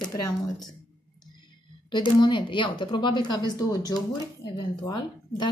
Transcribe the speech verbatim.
E prea mult. Doi de monede. Ia uite, probabil că aveți două joburi, eventual, dar